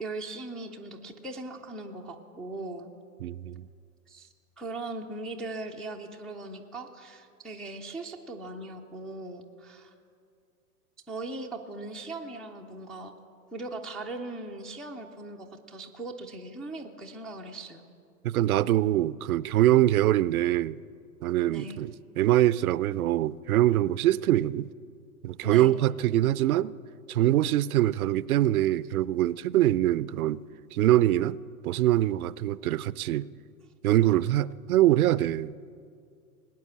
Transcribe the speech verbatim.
열심히 좀 더 깊게 생각하는 것 같고, 음, 그런 동기들 이야기 들어보니까 되게 실습도 많이 하고, 저희가 보는 시험이랑은 뭔가 부류가 다른 시험을 보는 것 같아서 그것도 되게 흥미롭게 생각을 했어요. 약간 나도 그 경영 계열인데 나는 그 네, 엠아이에스라고 해서 경영정보 시스템이거든. 그래서 경영 네, 파트긴 하지만 정보 시스템을 다루기 때문에 결국은 최근에 있는 그런 딥러닝이나 머신러닝과 같은 것들을 같이 연구를 사, 용을 해야 돼.